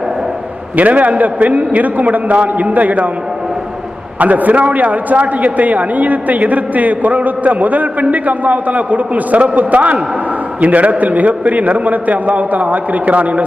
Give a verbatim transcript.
எனவே அந்த பெண் இருக்கும் இடம்தான் இந்த இடம். அந்த ஃபிரௌனுடைய அல்சாட்டியத்தை அநீதத்தை எதிர்த்து குரல் கொடுத்த முதல் பெண்ணுக்கு அல்லாஹ் தஆலா கொடுக்கும் சிறப்பு தான் இந்த இடத்தில் மிகப்பெரிய நறுமணத்தை அல்லாஹ் தஆலா ஆக்கியிருக்கிறான் என்று